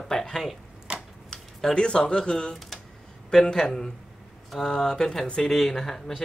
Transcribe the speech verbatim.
แปะให้อย่างที่สองก็คือเป็นแผ่นเอ่อเป็นแผ่นซีดีนะฮะไม่ใช่